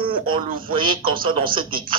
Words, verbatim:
où on le voyait comme ça dans cet écrit.